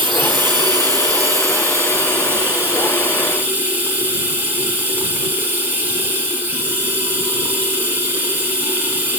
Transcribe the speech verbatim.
(no speech)